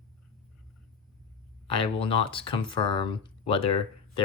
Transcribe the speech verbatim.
I will not confirm whether